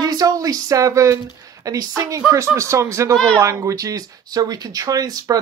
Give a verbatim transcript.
He's only seven and he's singing Christmas songs in other languages, so we can try and spread